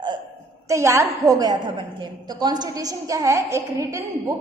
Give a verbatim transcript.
तैयार हो गया था बनके। तो कॉन्स्टिट्यूशन क्या है? एक रिटन बुक